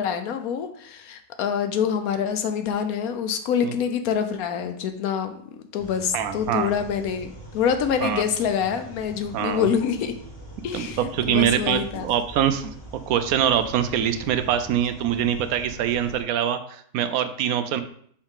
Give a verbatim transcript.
रहा है ना वो अ, जो हमारा संविधान है उसको लिखने हम्म, की तरफ रहा है जितना। तो बस हाँ तो थोड़ा हाँ मैंने थोड़ा तो मैंने हाँ गेस लगाया, मैं झूठ नहीं हाँ। बोलूंगी। तब तब चूंकि मेरे बस पास वही था। ऑप्शंस और क्वेश्चन और ऑप्शंस के लिस्ट मेरे पास नहीं है, तो मुझे नहीं पता कि सही आंसर के अलावा मैं और तीन ऑप्शन